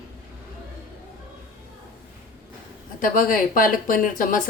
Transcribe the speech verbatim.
आता बघा हे पालक पनीरचा मसाला